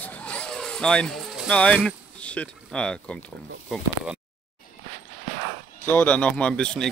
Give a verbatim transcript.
Nein, nein, shit. Ah, kommt drum, kommt mal dran. So, dann noch mal ein bisschen